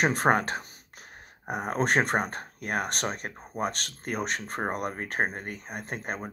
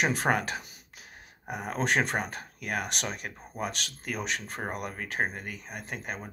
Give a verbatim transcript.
Oceanfront. Uh, Oceanfront, yeah, so I could watch the ocean for all of eternity. I think that would